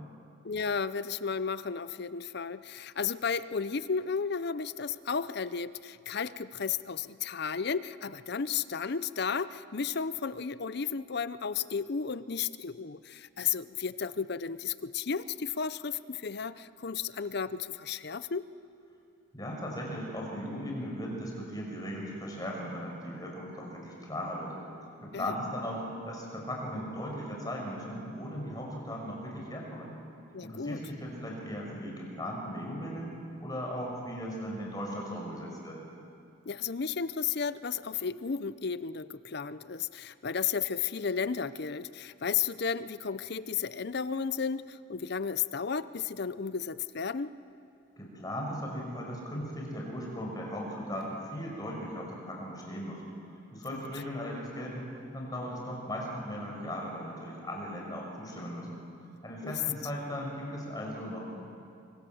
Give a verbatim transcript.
Ja, werde ich mal machen, auf jeden Fall. Also bei Olivenöl, da habe ich das auch erlebt. Kalt gepresst aus Italien, aber dann stand da Mischung von Oli- Olivenbäumen aus E U und Nicht-E U. Also wird darüber denn diskutiert, die Vorschriften für Herkunftsangaben zu verschärfen? Ja, tatsächlich, auf E U-Ebene wird diskutiert, die Regeln zu verschärfen, damit die Herkunft auch wirklich klarer wird. Geplant ist dann auch, dass Verpackungen deutlicher zeigen müssen, wo denn die Hauptzutaten auch wirklich herkommen. Ja Interessierst du dich gut. denn vielleicht eher für die geplanten E U-Regeln oder auch, wie es dann in Deutschland so umgesetzt wird? Ja, also mich interessiert, was auf E U-Ebene geplant ist, weil das ja für viele Länder gilt. Weißt du denn, wie konkret diese Änderungen sind und wie lange es dauert, bis sie dann umgesetzt werden? Geplant ist auf jeden Fall, dass künftig der Ursprung der Hauptzutaten viel deutlicher auf der Packung stehen muss. Bis solche Gut. Regeln allerdings gelten, dann dauert es doch meist noch mehrere Jahre, weil natürlich alle Länder auch zustimmen müssen. Einen festen Mist. Zeitplan gibt es also noch nicht.